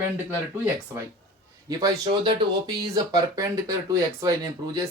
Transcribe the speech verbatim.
perpendicular to xy. If I show that O P is a perpendicular to xy, నేను prove